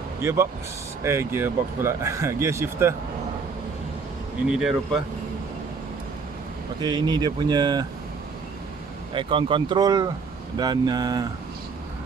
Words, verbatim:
gearbox, eh gearbox pula, gear shifter. Ini dia rupa. Okey, ini dia punya aircon control dan uh,